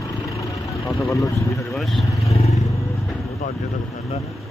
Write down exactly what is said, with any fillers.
हरिवंश, बहुत आगे तक फैला है।